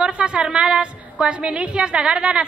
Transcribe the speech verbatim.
Forzas Armadas coas milicias da Garda Nacional.